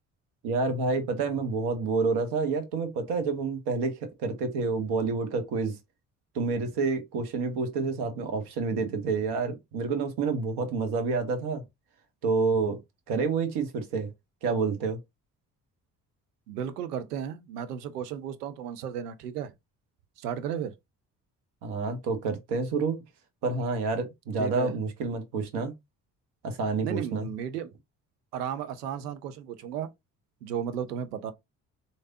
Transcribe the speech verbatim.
यार भाई पता है मैं बहुत बोर हो रहा था यार। तुम्हें पता है जब हम पहले ख- करते थे वो बॉलीवुड का क्विज, तुम मेरे से क्वेश्चन भी पूछते थे, साथ में ऑप्शन भी देते थे यार। मेरे को ना उसमें ना बहुत मजा भी आता था। तो करें वही चीज फिर से, क्या बोलते हो? बिल्कुल करते हैं। मैं तुमसे क्वेश्चन पूछता हूँ, तुम आंसर देना, ठीक है? स्टार्ट करें फिर। हाँ तो करते हैं शुरू। पर हाँ यार, ठीक ज्यादा है। मुश्किल मत पूछना, आसान ही नहीं नहीं, पूछना। मीडियम, आराम, आसान आसान क्वेश्चन पूछूंगा जो मतलब तुम्हें पता।